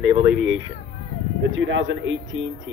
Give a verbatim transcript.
Naval Aviation. The two thousand eighteen T